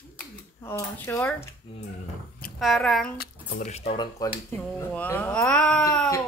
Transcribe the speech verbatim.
Oh, sure? Hmm. Parang pang restaurant quality. Wow! Wow.